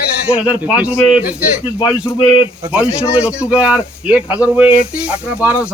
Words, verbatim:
दोन हजार पाच रुपये, एकवीस बावीस रुपये, बावीसशे रुपये गप्तुकार, एक हजार रुपये, अकरा बारा